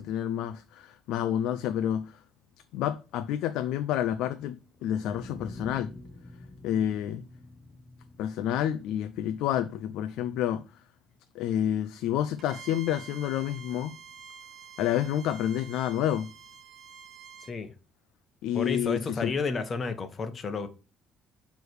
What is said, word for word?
tener más, más abundancia, pero va, aplica también para la parte del desarrollo personal, eh, personal y espiritual, porque por ejemplo, eh, si vos estás siempre haciendo lo mismo, a la vez nunca aprendés nada nuevo. Sí. Y, por eso, eso salir de la zona de confort yo lo,